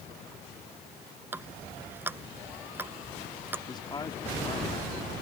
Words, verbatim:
His eyes were